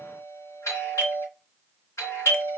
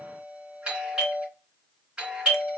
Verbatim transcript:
(no speech)